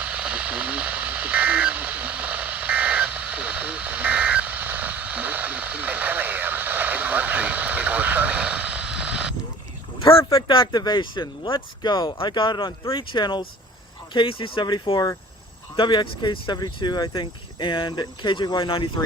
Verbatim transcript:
Perfect activation. Let's go. I got it on three channels, K C seventy-four, W X K seventy-two, I think, and K J Y ninety-three.